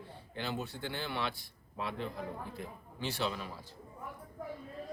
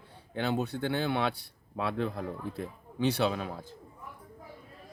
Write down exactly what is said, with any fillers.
এরকম বড়শিতে নেমে মাছ বাঁধবে ভালো, ইতে মিস হবে না মাছ।